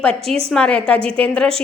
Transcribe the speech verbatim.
પચીસમાં રહેતા જીતેન્દ્રસિંહ